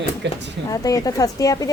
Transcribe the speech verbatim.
આ તો એ તો સસ્તી આપી દે.